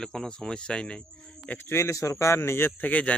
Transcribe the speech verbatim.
কোনো সমস্যাই নেই। অ্যাকচুয়ালি সরকার নিজের থেকে